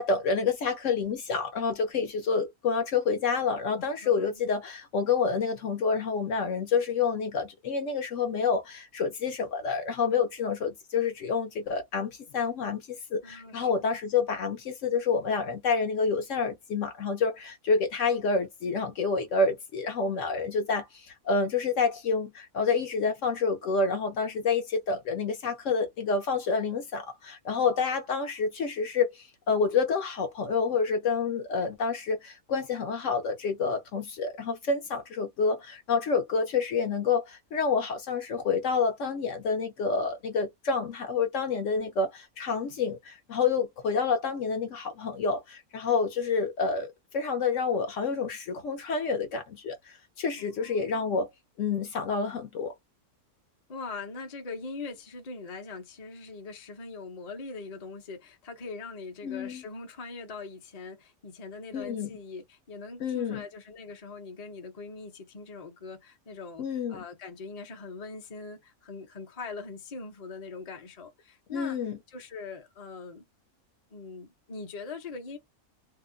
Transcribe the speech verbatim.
等着那个下课铃响，然后就可以去坐公交车回家了。然后当时我就记得我跟我的那个同桌，然后我们两个人就是用那个因为那个时候没有手机什么的，然后没有智能手机，就是只用这个 M P 三 或 M P 四。然后我当时就把 M P 四就是我们两人戴着那个有线耳机嘛，然后就是就是给他一个耳机，然后给我一个耳机，然后我们两个人就在嗯、呃、就是在听，然后在一直在放这首歌，然后当时在一起等着那个下课的那个放学的铃响。然后大家当时确实是呃我觉得跟好朋友或者是跟呃当时关系很好的这个同学，然后分享这首歌，然后这首歌确实也能够让我好像是回到了当年的那个那个状态，或者当年的那个场景，然后又回到了当年的那个好朋友，然后就是呃非常的让我好像有种时空穿越的感觉，确实就是也让我嗯想到了很多。哇，那这个音乐其实对你来讲，其实是一个十分有魔力的一个东西，它可以让你这个时嗯空穿越到以前以前的那段记嗯忆，也能听出来，嗯就是那个时候你跟你的闺蜜一起听这首歌，那种嗯呃感觉应该是很温馨、很很快乐、很幸福的那种感受。那嗯就是呃嗯，你觉得这个音